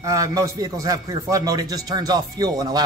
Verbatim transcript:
uh, most vehicles have clear flood mode, it just turns off fuel and allows